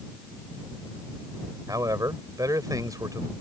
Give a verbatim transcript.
However, better things were to